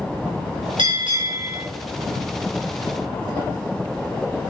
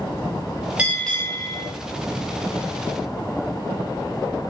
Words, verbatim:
(no speech)